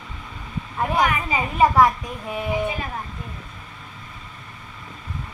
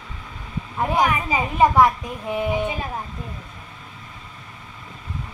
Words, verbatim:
अरे ऐसे नहीं लगाते हैं, ऐसे लगाते हैं।